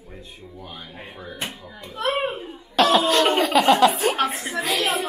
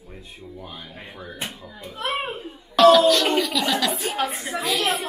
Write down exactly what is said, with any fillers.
when she won for a couple of